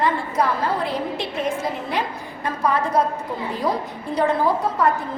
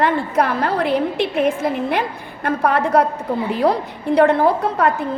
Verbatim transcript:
நிற்காமல் ஒரு எம்டி பிளேஸில் நின்று நம்ம பாதுகாத்துக்க முடியும். இதோட நோக்கம் பார்த்திங்கன்னா